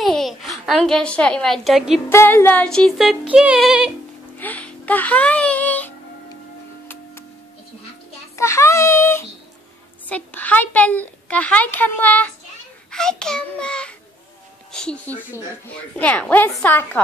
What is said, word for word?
Hey, I'm gonna show you my doggy Bella. She's so cute. Go hi. If you have to guess, go hi. Say hi, Bella. Go hi, camera. Hi, camera. Now, where's Saka?